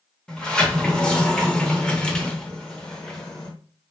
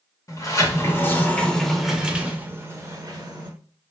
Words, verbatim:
(no speech)